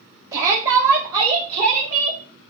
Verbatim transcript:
ten dollars? Are you kidding me?